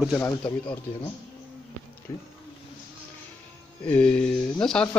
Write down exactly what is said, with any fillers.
برضه انا عامل تبييض ارضي هنا. اوكي. إيه الناس عارفه